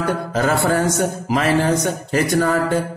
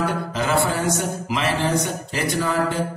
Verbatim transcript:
reference minus H naught